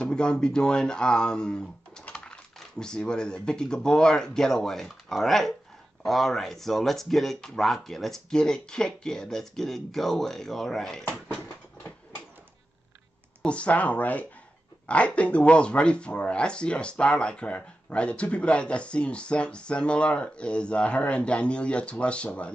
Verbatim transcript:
So we're going to be doing, um, let me see, what is it? Vicki Gabor, Getaway. All right? All right. So let's get it rocking. Let's get it kicking. Let's get it going. All right. Cool sound, right? I think the world's ready for her. I see her star like her, right? The two people that, that seem sim similar is uh, her and Danilia Tuleshova.